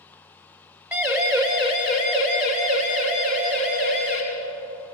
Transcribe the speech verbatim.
(no speech)